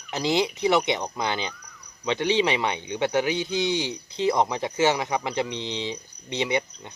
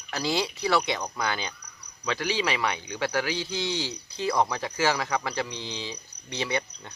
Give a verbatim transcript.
อันนี้ที่เราแกะออกมาเนี่ยแบตเตอรี่ใหม่ๆหรือแบตเตอรี่ที่ที่ออกมาจากเครื่องนะครับมันจะมี บี เอ็ม เอส นะ